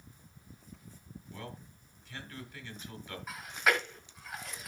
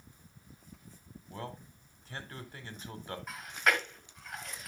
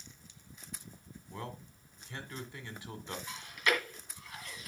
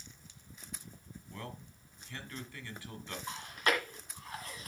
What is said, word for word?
Well, can't do a thing until dusk.